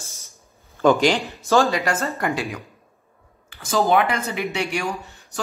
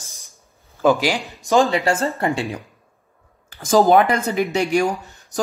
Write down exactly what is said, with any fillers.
Okay, so let us uh, continue. So what else did they give? So